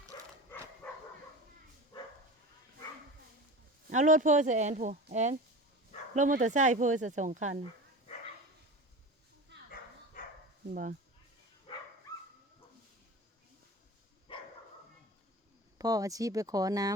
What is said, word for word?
เอารถเพอเสแอนผู้แอนรถมอเตอร์ไซค์เพอเสสองคันบ่พ่ออาชีพไปขอน้ำ